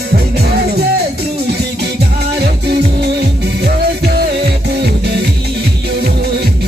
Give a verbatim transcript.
(no speech)